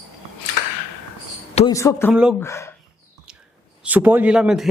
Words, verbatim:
तो इस वक्त हम लोग सुपौल जिला में थे।